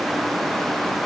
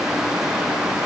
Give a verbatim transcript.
(no speech)